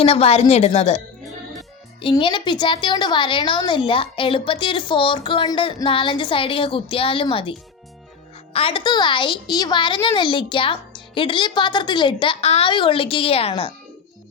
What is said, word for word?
ഇങ്ങനെ വരഞ്ഞിടുന്നത്. ഇങ്ങനെ പിച്ചാത്തി കൊണ്ട് വരണമെന്നില്ല, എളുപ്പത്തിൽ ഒരു ഫോർക്ക് കൊണ്ട് നാലഞ്ച് സൈഡ് ഇങ്ങനെ കുത്തിയാലും മതി. അടുത്തതായി ഈ വരഞ്ഞ നെല്ലിക്ക ഇഡ്ഡലി പാത്രത്തിലിട്ട് ആവി കൊള്ളിക്കുകയാണ്.